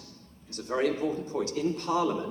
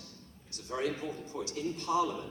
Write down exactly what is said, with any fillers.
It's a very important point. In Parliament,